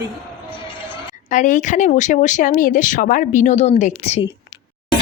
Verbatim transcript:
আর এইখানে বসে বসে আমি এদের সবার বিনোদন দেখছি।